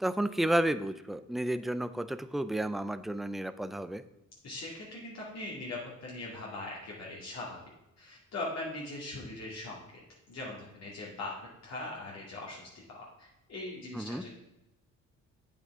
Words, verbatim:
তখন কিভাবে বুঝবো নিজের জন্য কতটুকু ব্যায়াম আমার জন্য নিরাপদ হবে? সেক্ষেত্রে কিন্তু আপনি নিরাপত্তা নিয়ে ভাবা একেবারেই স্বাভাবিক। তো আপনার নিজের শরীরের সংকেত, যেমন ধরেন এই যে ব্যথা আর এই যে অস্বস্তি পাওয়া, এই হুম, জিনিসটা হুম।